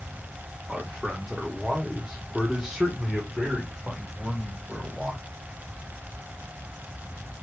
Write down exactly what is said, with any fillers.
our friends are wise, for it is certainly a very fine morning for a walk.